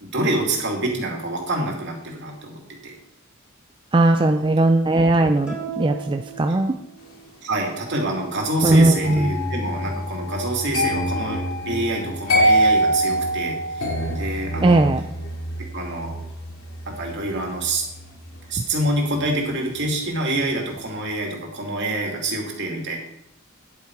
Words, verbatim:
どれを使うべきなのか分かんなくなってるなって思ってて。ああ、そのいろんな エーアイ のやつですか？はい、例えばあの画像生成で言っても、なんかこの画像生成はこの エーアイ とこの エーアイ が強くて、で、あえの、え。結構あの、なんかいろいろあの、し質問に答えてくれる形式の エーアイ だとこの エーアイ とかこの エーアイ が強くてみたい